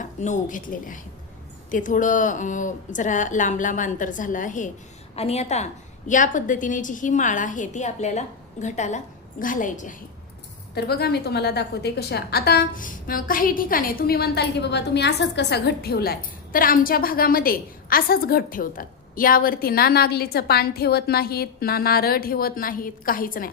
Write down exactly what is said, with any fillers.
नऊ घेतलेले आहेत. ते थोडं जरा लांब लांब अंतर झालं आहे. आणि आता या पद्धतीने जी ही माळ आहे ती आपल्याला घटाला घालायची आहे. तर बघा मी तुम्हाला दाखवते कशा. आता काही ठिकाणी तुम्ही म्हणताल की बाबा तुम्ही असाच कसा घट ठेवलाय, तर आमच्या भागामध्ये असाच घट ठेवतात. यावरती ना नागलीचं पान ठेवत नाहीत, ना नारळ ठेवत नाहीत, काहीच नाही.